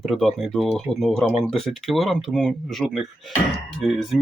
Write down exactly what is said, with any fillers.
придатний до одного грама на десять кілограм, тому жодних змін